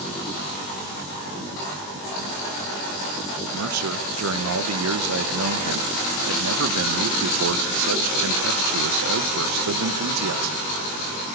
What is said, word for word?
Mercer, during all the years I'd known him, had never been moved before to such tempestuous outbursts of enthusiasm.